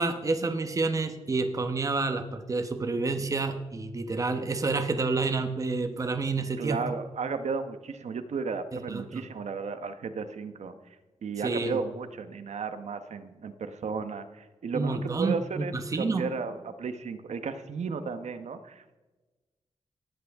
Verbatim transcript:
esas misiones y spawneaba las partidas de supervivencia y literal, eso era G T A Online eh, para mí en ese tiempo. Claro, ha cambiado muchísimo. Yo tuve que adaptarme Exacto. muchísimo, la verdad, al G T A cinco. Y ha cambiado Sí, mucho en, en armas, en, en persona. Y lo un mejor que puede montón, hacer un es cambiar casino. a, a Play cinco. El casino también, ¿no?